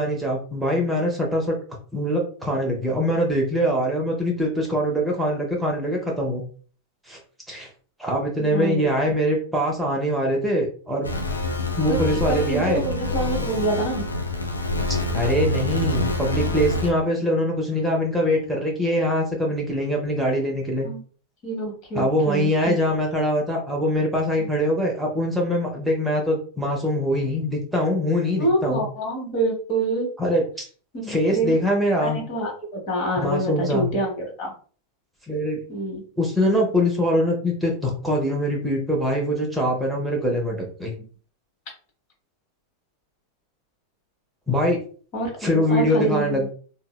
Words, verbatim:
नहीं चाप भाई, मैंने सटासट मतलब खाने लग गया। अब मैंने देख लिया यार, मैं इतनी तेज तेज खाने लगे खाने लगे खाने लगे खत्म हो। अब इतने में ये आए, मेरे पास आने वाले थे और वो पुलिस वाले भी आए। अरे नहीं, पब्लिक प्लेस थी वहां पे, इसलिए उन्होंने कुछ नहीं कहा। अब इनका वेट कर रहे कि ये यहाँ से कब निकलेंगे अपनी गाड़ी लेने के लिए। अब वो वहीं आए जहाँ मैं खड़ा हुआ था। अब वो मेरे पास आके खड़े हो गए। अब उन सब में देख, मैं तो मासूम हो ही नहीं दिखता हूँ, हूँ नहीं दिखता हूँ। अरे फेस देखा मेरा मासूम सा। फिर उसने ना, पुलिस वालों ने इतनी तेज धक्का दिया मेरी पीठ पे भाई, वो जो चाप है ना मेरे गले में अटक गई भाई। फिर वो वीडियो दिखाने लग